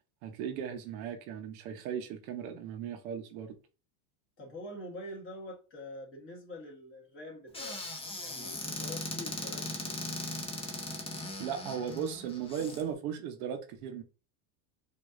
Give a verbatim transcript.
هتلاقيه جاهز معاك، يعني مش هيخيش الكاميرا الأمامية خالص برضه. طب هو الموبايل دوت آه، بالنسبة للرام بتاعه، يعني إصدارات فيه إصدارات. لا هو بص، الموبايل ده ما فيهوش إصدارات كتير.